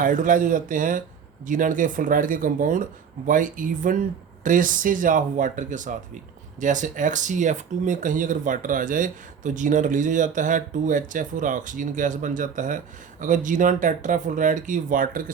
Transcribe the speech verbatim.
Hydrolyse हो जाते हैं जिनान के फ्लोराइड के compound bye even traces of water के साथ भी। जैसे एक्स सी एफ टू में कहीं अगर वाटर आ जाए तो जीनान रिलीज हो जाता है, टू एच एफ और ऑक्सीजन गैस बन जाता है। अगर जीनान टेट्राफ्लोराइड की वाटर के